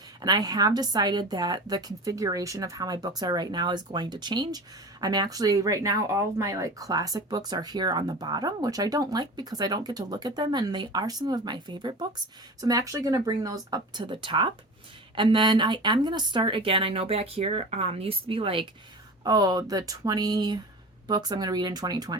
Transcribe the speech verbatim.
And I have decided that the configuration of how my books are right now is going to change. I'm actually, right now, all of my like classic books are here on the bottom, which I don't like because I don't get to look at them, and they are some of my favorite books. So I'm actually going to bring those up to the top. And then I am going to start again. I know back here um, used to be like, oh, the twenty books I'm going to read in twenty twenty.